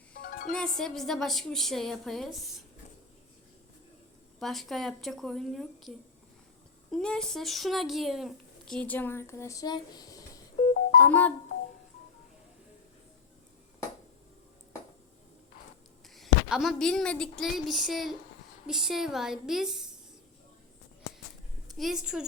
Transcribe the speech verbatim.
Neyse biz de başka bir şey yaparız. Başka yapacak oyun yok ki. Neyse şuna giyerim, giyeceğim arkadaşlar. Ama ama bilmedikleri bir şey bir şey var. Biz biz çocuk